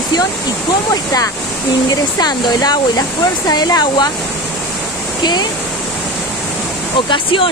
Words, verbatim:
y cómo está ingresando el agua y la fuerza del agua que ocasiona